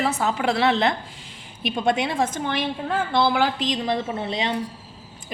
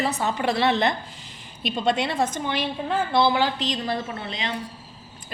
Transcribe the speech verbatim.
எல்லாம் சாப்பிட்றதுலாம் இல்லை. இப்போ பார்த்தீங்கன்னா ஃபஸ்ட்டு மார்னிங்னா நார்மலாக டீ இது மாதிரி பண்ணுவோம் இல்லையா,